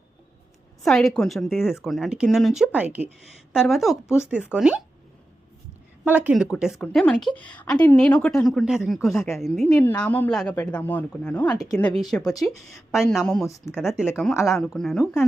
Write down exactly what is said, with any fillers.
సైడ్కి కొంచెం తీసేసుకోండి, అంటే కింద నుంచి పైకి. తర్వాత ఒక పూస్ తీసుకొని మళ్ళీ కింద కుట్టేసుకుంటే మనకి, అంటే నేను ఒకటి అనుకుంటే అది ఇంకోలాగా అయింది. నేను నామం లాగా పెడదాము అనుకున్నాను, అంటే కింద వీ షేప్ వచ్చి పైన నామం వస్తుంది కదా తిలకం, అలా అనుకున్నాను. కానీ